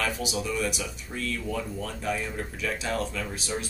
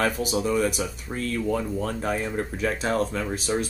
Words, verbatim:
rifles, although that's a three one one diameter projectile if memory serves